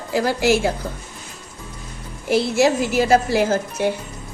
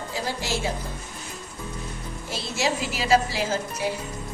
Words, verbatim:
এবার এই দেখো, এই যে ভিডিওটা প্লে হচ্ছে,